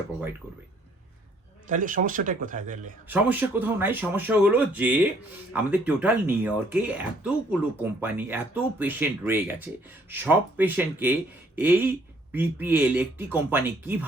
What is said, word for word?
Provide করবে। তাহলে সমস্যাটা কোথায়? তাহলে সমস্যা কোথাও নাই। সমস্যা হলো যে আমাদের টোটাল নিউ ইয়র্কে এতগুলো কোম্পানি, এত পেশেন্ট রয়ে গেছে, সব পেশেন্টকে এই পিপিএল একটি কোম্পানি কি